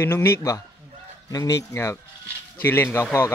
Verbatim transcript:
นุ่งนิกบ่นุ่งนิกครับชื่อเล่นของพ่อ